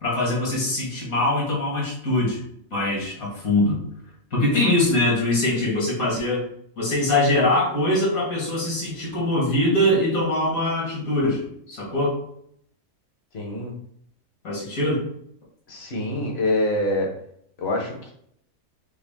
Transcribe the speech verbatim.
para fazer você se sentir mal e tomar uma atitude mais a fundo. Porque tem isso, né, do incentivo, você fazer, você exagerar a coisa para a pessoa se sentir comovida e tomar uma atitude, sacou? Sim, Faz sentido? sim. É, eu acho que